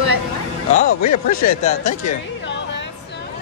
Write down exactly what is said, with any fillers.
But, oh, we appreciate that. Thank you.